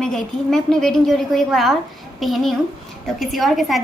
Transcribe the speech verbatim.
मैं गई थी। मैं अपने वेडिंग ज्वेलरी को एक बार और पहनी हूँ, तो किसी और के साथ